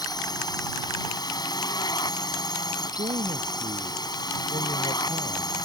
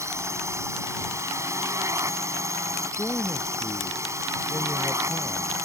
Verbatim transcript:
Join us, please, when you have time.